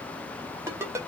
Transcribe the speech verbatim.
(no speech)